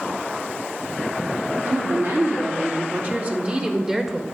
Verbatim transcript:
Indeed, even dare to